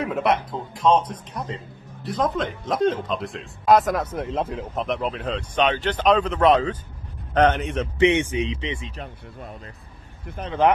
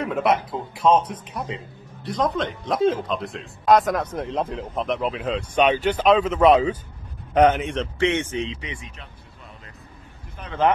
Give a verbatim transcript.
room at the back called Carter's Cabin, which is lovely. Lovely little pub this is. That's an absolutely lovely little pub, that Robin Hood. So just over the road, uh, and it is a busy, busy junction as well, this. Just over that.